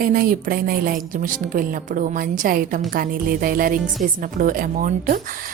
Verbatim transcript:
అయినా ఎప్పుడైనా ఇలా ఎగ్జిబిషన్కి వెళ్ళినప్పుడు మంచి ఐటమ్ కానీ లేదా ఇలా రింగ్స్ వేసినప్పుడు అమౌంట్